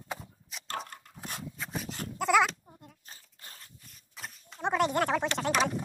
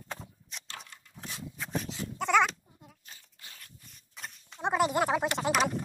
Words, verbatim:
Ya sudah lah. Mau correr di sana, chaval, puedes hacer un cabal.